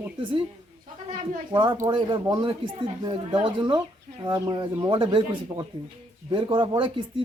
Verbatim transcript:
করতেছি করার পরে এবার বন্ধনের কিস্তি দেওয়ার জন্য মোবাইলটা বের করেছি পকেট থেকে। বের করার পরে কিস্তি